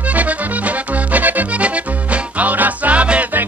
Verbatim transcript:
Ahora sabes de